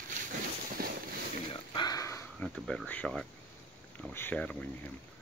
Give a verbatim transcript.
Yeah, that's a better shot. I was shadowing him.